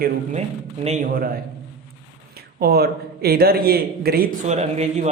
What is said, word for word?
के रूप में नहीं हो रहा है। और इधर ये गृहीत स्वर अंग्रेजी